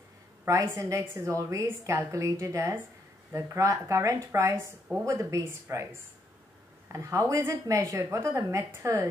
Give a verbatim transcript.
Price index is always calculated as the current price over the base price. And how is it measured? What are the methods?